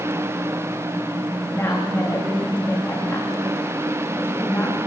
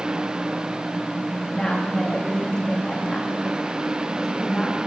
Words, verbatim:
Now, let the breathing get like that.